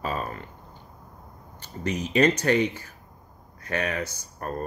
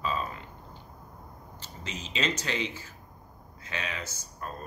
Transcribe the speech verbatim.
Um, the intake has a